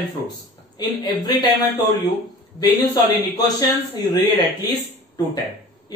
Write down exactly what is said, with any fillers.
fruits. In every time I told you, when you solve any questions, you read at least two times.